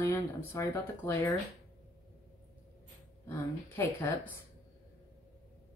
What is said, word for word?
I'm sorry about the glare. Um, K-cups.